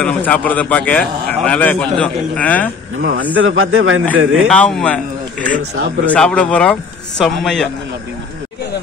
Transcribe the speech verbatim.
நம்ம சாப்பிடறத பாக்க அதனால கொஞ்சம் நம்ம வந்ததை பார்த்தே பயந்துட்டாரு. ஆமா சாப்பிட சாப்பிட போறோம் செம்மையா.